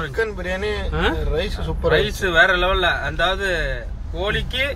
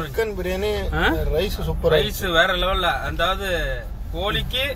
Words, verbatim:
Chicken biryani rice super rice வேற லெவல்ல. அதாவது கோழிக்கு